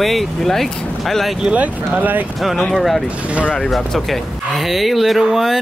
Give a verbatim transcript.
Wait, you like? I like, you like? I like. Oh, no more rowdy. No more rowdy, Rob. It's okay. Hey, little one.